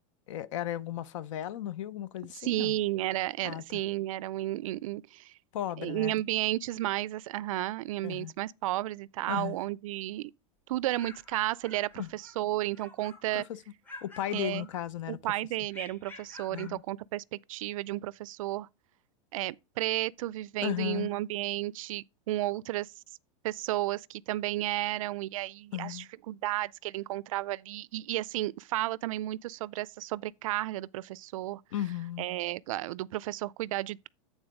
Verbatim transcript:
É- Era em alguma favela no Rio, alguma coisa assim? Não. Sim, era, era, Ah, tá. sim, eram em, em, Pobre, em né? ambientes mais, assim, aham, em ambientes Aham. mais pobres e tal, Aham. onde tudo era muito escasso. Ele era professor, então conta Professor. O pai dele, é, no caso, né, o era pai professor. dele era um professor, então Aham. conta a perspectiva de um professor é, preto vivendo em um Aham. ambiente com outras pessoas que também eram, e aí as Aham. dificuldades que ele encontrava ali, e, e, assim, fala também muito sobre essa sobrecarga do professor, Uhum. é, do professor cuidar de